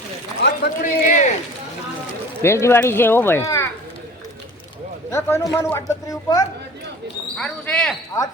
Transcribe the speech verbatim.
ભેગી વાળી છે હો ભાઈ. કોઈનું માનું આઠ બત્રીસ ઉપર સારું છે.